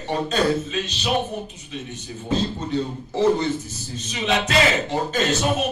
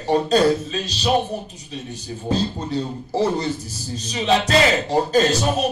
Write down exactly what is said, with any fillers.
On earth, les gens vont tous les recevoir. People they always deceive. Sur la terre, on earth, les gens vont